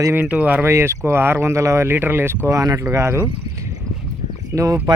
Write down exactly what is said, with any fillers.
పది మింటూ అరవై వేసుకో ఆరు వందల లీటర్లు వేసుకో అన్నట్లు కాదు. నువ్వు